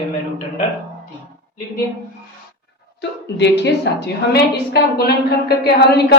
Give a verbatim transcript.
में root under तीन लिख दिया। तो देखिए साथियों, हमें इसका गुणनखंड करके हल निकाल